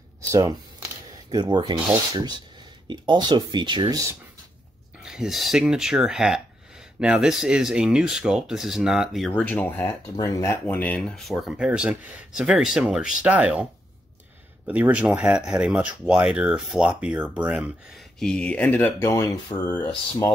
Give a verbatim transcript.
So, good working holsters. He also features his signature hat. Now, this is a new sculpt. This is not the original hat, to bring that one in for comparison. It's a very similar style, but the original hat had a much wider, floppier brim. He ended up going for a smaller